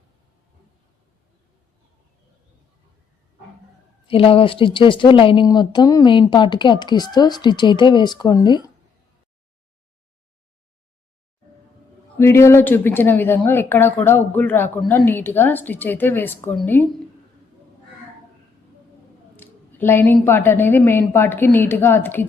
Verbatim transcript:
ఇలాగా స్టిచ్ చేస్తూ లైనింగ్ మొత్తం మెయిన్ పార్ట్కి అతికిస్తూ స్టిచ్ అయితే వేసుకోండి. వీడియోలో చూపించిన విధంగా ఎక్కడా కూడా ఉగ్గులు రాకుండా నీట్గా స్టిచ్ అయితే వేసుకోండి. లైనింగ్ పార్ట్ అనేది మెయిన్ పార్ట్కి నీట్గా అతికి